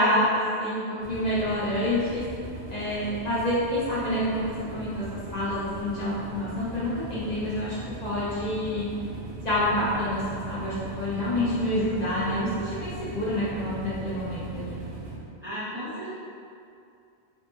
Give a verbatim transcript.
um pouquinho melhor antes, é, fazer, quem sabe, né, como você comentou essas falas assim, de autoformação, que eu nunca tentei, mas eu acho que pode ser algo bacana, assim, sabe? Eu acho que pode realmente me ajudar, né? Eu me sentir mais segura, né, com naquele momento ali. Ah, com certeza.